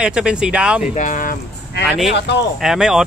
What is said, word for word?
จะเป็นสีดำสีดำอันนี้แอร์ไม่ออโต้